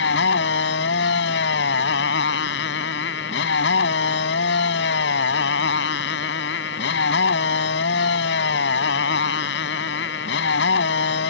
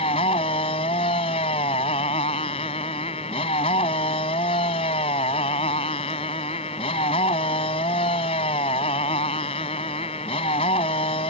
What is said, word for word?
(no speech)